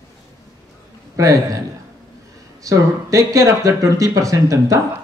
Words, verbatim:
ಪ್ರಯೋಜನ ಇಲ್ಲ. So take care of the twenty percent ಅಂತ